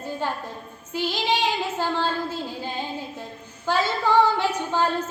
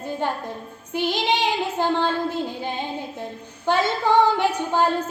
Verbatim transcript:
सजदा करूं, सीने में संभालूं दिन रैन करूं, पलकों में छुपा लूं।